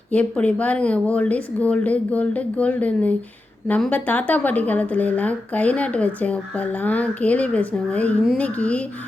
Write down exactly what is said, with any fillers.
எப்படி பாருங்கள், old is gold, gold கோல்டுன்னு. நம்ம தாத்தா பாட்டி காலத்துல எல்லாம் கை நாட்டு வச்சப்பெல்லாம் கேலி பேசினவங்க இன்றைக்கி